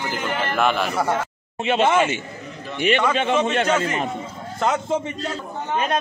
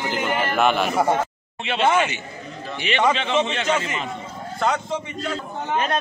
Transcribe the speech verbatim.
देखो लाल आलू हो गया बस खाली एक रुपया कम हो गया। सात सौ